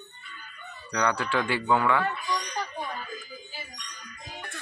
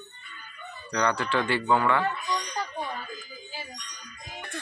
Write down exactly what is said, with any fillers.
রাতেরটা দেখবো আমরা।